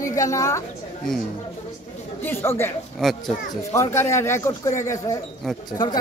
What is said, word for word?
ঠিকানা কৃষকের। আচ্ছা আচ্ছা, সরকারে রেকর্ড করে গেছে। আচ্ছা, সরকার